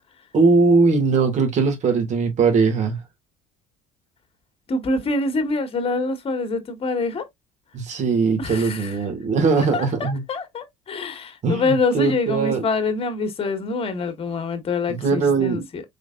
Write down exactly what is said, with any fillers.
Uy, no, creo que los padres de mi pareja. ¿Tú prefieres enviársela a los padres de tu pareja? Sí, que a los míos. No, pero no sé, yo digo, mis Total. padres me han visto desnuda en algún momento de la Pero existencia.